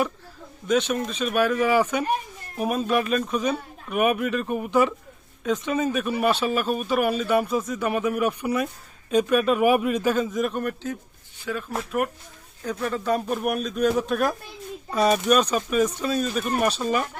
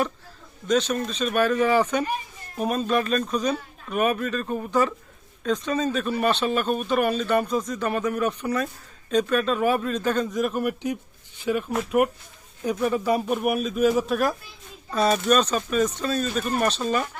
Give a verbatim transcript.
দেশ এবং দেশের বাইরে যারা আছেন ওমান ব্লাড লাইন খোঁজেন র ব্রিডের কবুতর স্ট্যান্ডিং দেখুন মাশাআল্লাহ কবুতর অনলি দাম চাচ্ছি দামাদামির অপশন নাই। এই পেয়ারটা র ব্রিড দেখেন যেরকমের টিপ সেরকমের ঠোঁট। এই পেয়ারটার দাম পড়বে অনলি দুই হাজার টাকা। আর ভিউয়ার্স আপনার স্ট্যান্ডিং দেখুন মাশাআল্লাহ